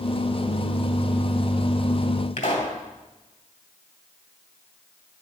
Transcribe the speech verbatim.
(no speech)